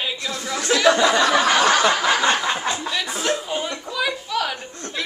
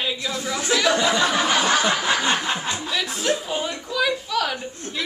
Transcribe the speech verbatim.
Egg yolk roasting. It's simple and quick.